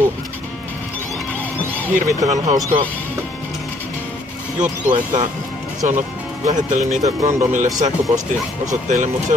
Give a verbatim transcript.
hirvittävän hauska juttu, että se on lähettänyt niitä randomille sähköpostiosoitteille, mutta se